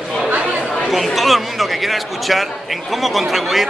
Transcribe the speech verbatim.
con todo el mundo que quiera escuchar en cómo contribuir